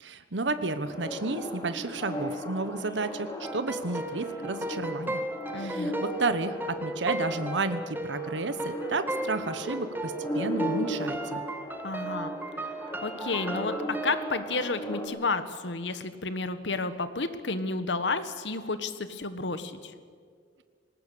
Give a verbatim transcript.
Но, во-первых, начни с небольших шагов в новых задачах, чтобы снизить риск разочарования. Мгм. Во-вторых, отмечай даже маленькие прогрессы, так страх ошибок постепенно уменьшается. Ага. Окей, ну вот, а как поддерживать мотивацию, если, к примеру, первая попытка не удалась и хочется все бросить?